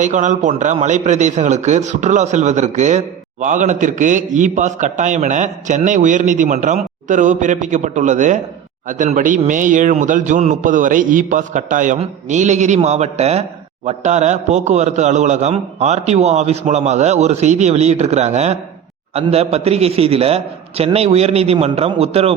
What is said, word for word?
கொடைக்கானல் போன்ற மலை பிரதேசங்களுக்கு சுற்றுலா செல்வதற்கு வாகனத்திற்கு இ பாஸ் கட்டாயம் என சென்னை உயர்நீதிமன்றம் உத்தரவு பிறப்பிக்கப்பட்டுள்ளது. அதன்படி மே ஏழு முதல் ஜூன் முப்பது வரை இ பாஸ் கட்டாயம். நீலகிரி மாவட்ட வட்டார போக்குவரத்து அலுவலகம் ஆர்டிஓ ஆஃபீஸ் மூலமாக ஒரு செய்தியை வெளியிட்டிருக்கிறாங்க. அந்த பத்திரிகை செய்தியில் சென்னை உயர்நீதிமன்றம் உத்தரவு